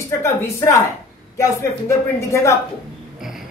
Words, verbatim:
का विसरा है, क्या उसमें फिंगरप्रिंट दिखेगा आपको?